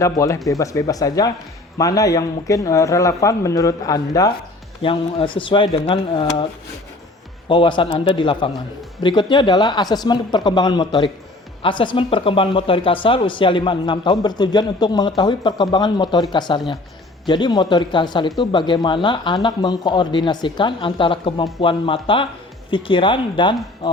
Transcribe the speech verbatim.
Anda boleh bebas-bebas saja mana yang mungkin uh, relevan menurut Anda, yang uh, sesuai dengan uh, wawasan Anda di lapangan. Berikutnya adalah asesmen perkembangan motorik. Asesmen perkembangan motorik kasar usia lima sampai enam tahun bertujuan untuk mengetahui perkembangan motorik kasarnya. Jadi motorik kasar itu bagaimana anak mengkoordinasikan antara kemampuan mata, pikiran, dan uh,